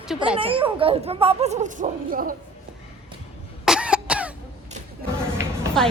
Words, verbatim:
चुप रह। नहीं होगा, मैं वापस पूछूंगा।